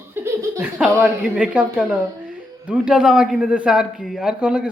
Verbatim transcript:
আবার কি মেকআপ কেন দুইটা জামা কিনে দিয়েছে আর কি আর কোনো